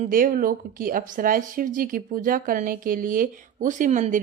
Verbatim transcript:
देवलोक की अप्सराएं शिव जी की पूजा करने के लिए उसी मंदिर